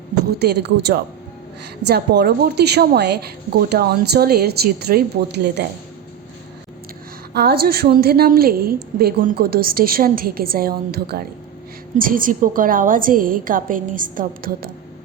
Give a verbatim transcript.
ভূতের গুজব, যা পরবর্তী সময়ে গোটা অঞ্চলের চিত্রই বদলে দেয়। আজও সন্ধে নামলেই বেগুনকোদো স্টেশন ঢেকে যায় অন্ধকারে। ঝিঝি পোকার আওয়াজে কাঁপে নিস্তব্ধতা।